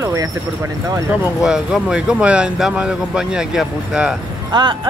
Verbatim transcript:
Lo voy a hacer por cuarenta dólares. ¿Cómo, cómo, cómo damas de compañía aquí a puta? Ah,